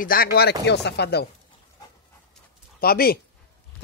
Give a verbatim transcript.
Me dá agora aqui, ó, safadão. Tobi.